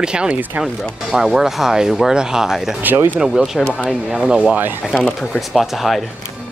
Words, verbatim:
counting, he's counting, bro. All right, where to hide, where to hide. Joey's in a wheelchair behind me, I don't know why. I found the perfect spot to hide.